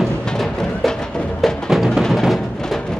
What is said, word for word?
(no speech)